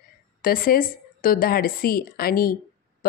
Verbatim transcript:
तसेच तो धाडसी आणि